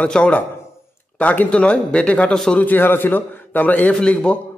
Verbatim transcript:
মানে চওড়া তা কিন্তু নয়, বেটে খাটো সরু চেহারা ছিল। তো আমরা এফ লিখব।